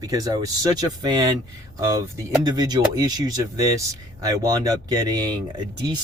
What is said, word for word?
because I was such a fan of the individual issues of this. I wound up getting a decent